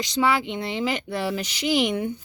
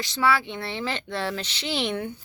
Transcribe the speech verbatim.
smogging, the, the machine